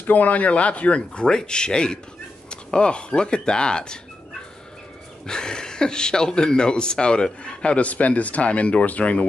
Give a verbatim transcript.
going on your laps. You're in great shape. Oh, look at that. Sheldon knows how to how to spend his time indoors during the